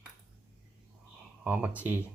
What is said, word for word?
หอมผักชี